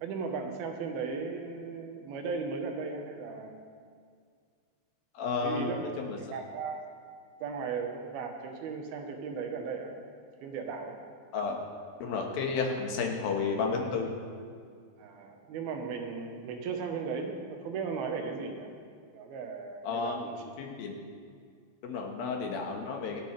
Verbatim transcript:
Thế nhưng mà bạn xem phim đấy mới đây, mới gần đây hay là ý ý Ờ, là nói chung là s- bạn ra, ra ngoài rạp chiếu phim xem cái phim đấy gần đây à? Phim địa đạo ấy. ờ, đúng rồi, cái ờ, mình xem hồi ba mươi tháng tư. À, nhưng mà mình mình chưa xem phim đấy, không biết nó nói về cái gì nhỉ? Nói về cái Ờ, đoạn chiến phim địa, đúng rồi, nó địa đạo, nó về